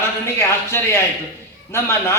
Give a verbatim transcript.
ಅದನಿಗೆ ಆಶ್ಚರ್ಯ ಆಯಿತು. ನಮ್ಮ